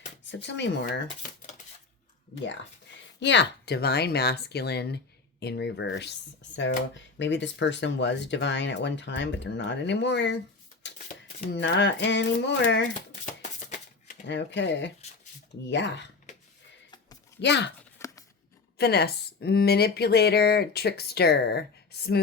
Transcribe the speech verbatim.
So tell me more. Yeah. Yeah. Divine Masculine in reverse. So maybe this person was divine at one time, but they're not anymore. Not anymore. Okay. Yeah. Yeah. Finesse. Manipulator. Trickster. Smooth.